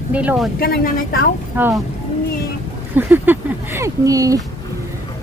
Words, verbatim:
đi lột cái này này cháu ờ nghe nghe